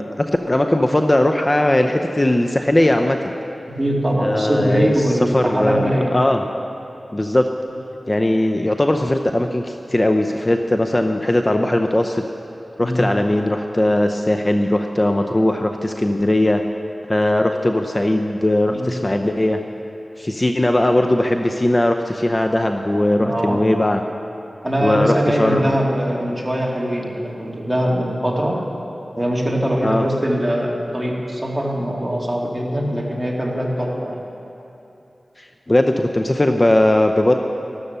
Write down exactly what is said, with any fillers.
اكتر اماكن بفضل اروحها هي الحتت الساحليه عامه. أكيد طبعا الصيف آه يعني جاي السفر. والامتحانات جاية. اه بالظبط. يعني يعتبر سافرت اماكن كتير قوي، سافرت مثلا حتت على البحر المتوسط، رحت العلمين، رحت الساحل، رحت مطروح، رحت اسكندريه، آه رحت بورسعيد، آه، رحت اسماعيليه. في سينا بقى برضو بحب سينا، رحت فيها دهب ورحت اه نويبع انا لسه ورحت جاي من شرم. دهب من شويه حلوين كده، كنت في دهب من فتره. هي مشكلتها الوحيده اه بس الطريق، السفر الموضوع صعب جدا، لكن هي كبلاد تحفه يعني. بجد انت كنت مسافر ب- ببط